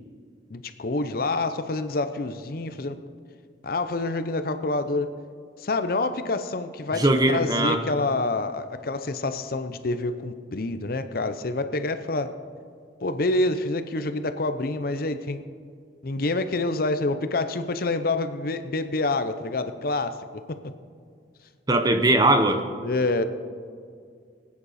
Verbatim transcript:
cheat code lá, só fazendo desafiozinho, fazendo... Ah, vou fazer um joguinho da calculadora. Sabe, não é uma aplicação que vai Joguei, te trazer não. aquela, aquela sensação de dever cumprido, né, cara? Você vai pegar e falar, pô, beleza, fiz aqui o joguinho da cobrinha, mas aí tem... Ninguém vai querer usar isso aí. O aplicativo pra te lembrar pra beber, beber água, tá ligado? Clássico. Pra beber água? É.